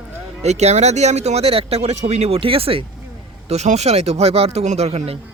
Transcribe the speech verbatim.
এই ক্যামেরা দিয়ে আমি তোমাদের একটা করে ছবি নেব, ঠিক আছে? তো সমস্যা নাই, তো ভয় পাওয়ার তো কোনো দরকার নেই।